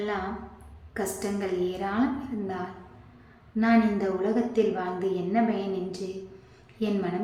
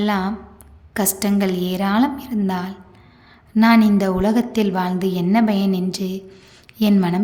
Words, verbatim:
எல்லாம் கஷ்டங்கள் ஏராளம் இருந்தால் நான் இந்த உலகத்தில் வாழ்ந்து என்ன பயன் என்று என் மனம்